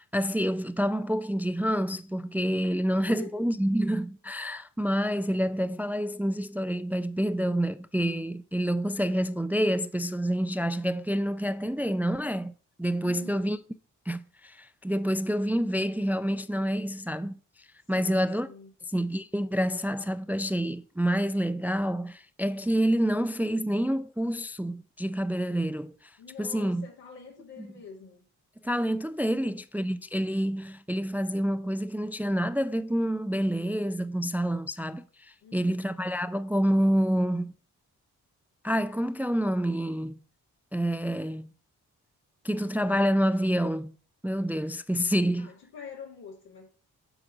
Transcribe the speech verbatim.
Assim, eu tava um pouquinho de ranço porque ele não respondia. Mas ele até fala isso nos stories, ele pede perdão, né? Porque ele não consegue responder e as pessoas a gente acha que é porque ele não quer atender, e não é. Depois que eu vim, que depois que eu vim ver que realmente não é isso, sabe? Mas eu adoro, assim, e o engraçado, sabe o que eu achei mais legal? É que ele não fez nenhum curso de cabeleireiro. Tipo Nossa, é assim, talento dele mesmo. é talento dele, tipo, ele, ele, ele fazia uma coisa que não tinha nada a ver com beleza, com salão, sabe? Ele Uhum. trabalhava como, ai, como que é o nome? É, que tu trabalha no avião. Meu Deus, esqueci. Ah, tipo a aeromoça, mas.